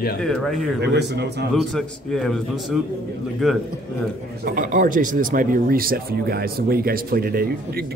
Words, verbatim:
Yeah, yeah, right here. They wasted no time. Blue tux, yeah, it was blue suit. It looked good. Yeah. R J said this might be a reset for you guys, the way you guys play today.